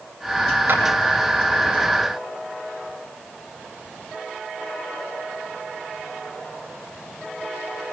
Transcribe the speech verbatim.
(no speech)